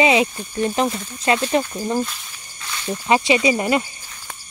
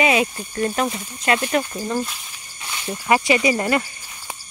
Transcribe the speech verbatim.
cái cứ cứ tông thằng cha biết đâu cứ nông cứ phát chế tiền nữa nè